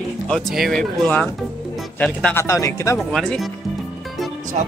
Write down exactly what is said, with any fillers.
O T W pulang. Dan kita nggak tahu nih, kita mau kemana sih?